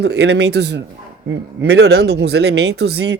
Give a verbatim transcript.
elementos, melhorando alguns elementos e